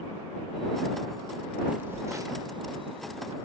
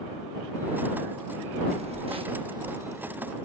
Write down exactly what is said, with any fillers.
(no speech)